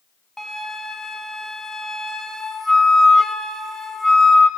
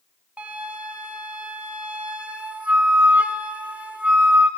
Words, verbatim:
(no speech)